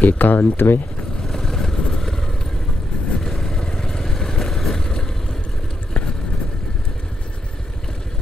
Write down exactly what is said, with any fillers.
एकांत में।